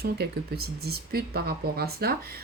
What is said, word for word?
quelques petites disputes par rapport à cela.